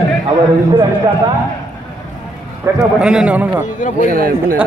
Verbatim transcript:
அவர்